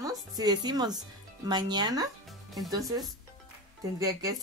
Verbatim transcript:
Si decimos mañana, entonces tendría que